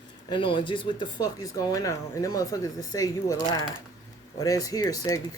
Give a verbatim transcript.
and knowing just what the fuck is going on. And them motherfuckers that say you a lie, or that's hearsay, because